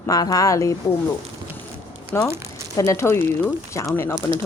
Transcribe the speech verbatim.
မှာထားတာလေးပို့မလို့နော်ဘယ်နှထုတ်ယူယူရောင်းနေတော့ဘယ်နှ